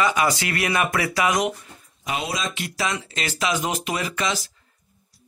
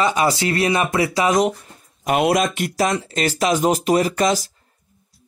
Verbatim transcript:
así bien apretado. Ahora quitan estas dos tuercas